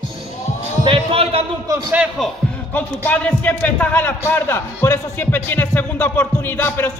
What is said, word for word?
Te estoy dando un consejo. Con tu padre siempre estás a la espalda. Por eso siempre tienes segunda oportunidad. Pero si